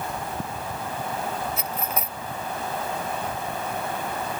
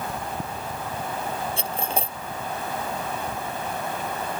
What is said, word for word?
(no speech)